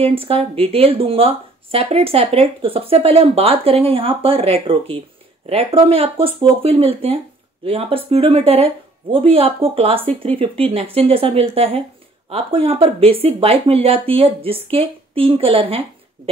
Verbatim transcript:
Variants का detail दूंगा separate separate. तो सबसे पहले हम बात करेंगे यहाँ पर रेट्रो की। रेट्रो में आपको स्पोक व्हील मिलते हैं, जो यहाँ पर स्पीडोमीटर है वो भी आपको classic three fifty next gen जैसा मिलता है। आपको यहाँ पर बेसिक बाइक मिल जाती है जिसके तीन कलर हैं,